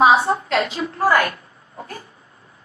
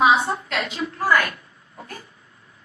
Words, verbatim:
mass of calcium chloride. Okay.